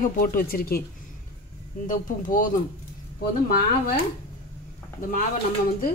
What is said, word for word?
போட்டு வச்சிருக்கேன். இந்த உப்பும் போதும். இப்போ வந்து மாவை இந்த மாவை நம்ம வந்து